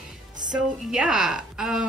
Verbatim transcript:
So yeah, um,